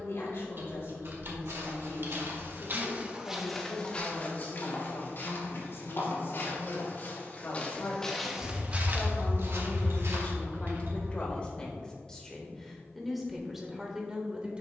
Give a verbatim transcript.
the actual adjustment in segmentation, if you then empower students or companies using such data, how it's archived. Cell phones were only intentionally trying to withdraw these things upstream. The newspapers had hardly known what they're doing.